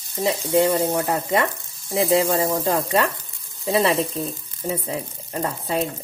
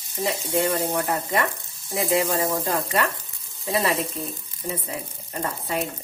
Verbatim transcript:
പിന്നെ ഇതേപോലെ ഇങ്ങോട്ടാക്കുക, പിന്നെ ഇതേപോലെ ഇങ്ങോട്ടും ആക്കുക, പിന്നെ നടുക്കി, പിന്നെ സൈഡ് കണ്ടോ സൈഡ്